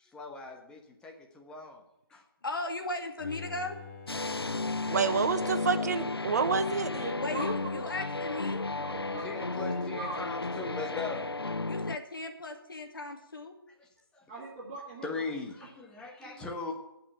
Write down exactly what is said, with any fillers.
Slow ass bitch, you take it too long. Oh, you waiting for me to go? Wait, what was the fucking, what was it? Wait, you, you asking me? ten plus ten times two, let's go. You said ten plus ten times two? Three, two.